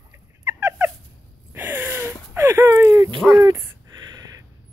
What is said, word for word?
Oh, you're cute.